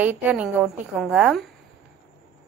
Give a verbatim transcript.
லைட்டாக நீங்கள் ஒட்டிக்கோங்க.